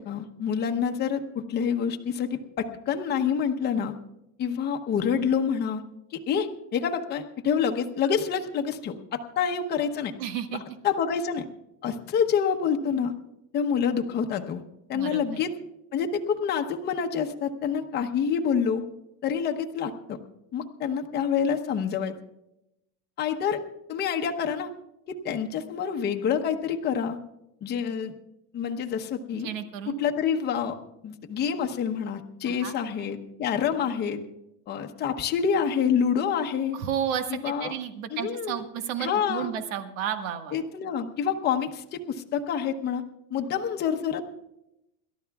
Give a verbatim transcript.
अ, मुलांना जर कुठल्याही गोष्टीसाठी पटकन नाही म्हटलं ना किंवा ओरडलो म्हणा, की "ए, हे काय बघतोय? हे ठेव लगेच, लगेच, लगेच, लगेच ठेव. आत्ता हे करायचं नाही. आत्ता बघायचं नाही." असं जेव्हा बोलतो ना, तेव्हा मुलं दुखावतात हो. त्यांना बरोबर. लगेच म्हणजे ते खूप नाजूक मनाचे असतात. त्यांना काहीही बोललो, तरी लगेच लागतं. मग त्यांना त्यावेळेला समजवायचं. आयदर तुम्ही आयडिया करा ना, की त्यांच्यासमोर वेगळं काहीतरी करा. जे म्हणजे जसं की जेणेकरून कुठलातरी व गेम असेल म्हणा, हां, चेस हां. आहे, कॅरम आहेत, अ, सापशिडी आहे, लुडो आहे हो, असं किंवा काहीतरी ब त्यांच्या हं, सम समोर घेऊन हां. बसा. वाह, वाह, वाह! तेच ना किंवा कॉमिक्सची पुस्तकं आहेत म्हणा. मुद्दामून जोरजोरात